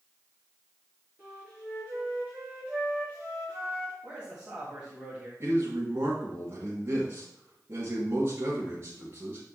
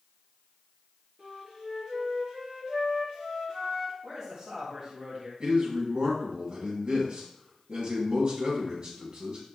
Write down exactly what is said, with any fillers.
It is remarkable that in this, as in most other instances,